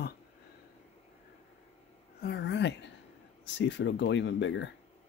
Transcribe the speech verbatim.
All right, let's see if it'll go even bigger.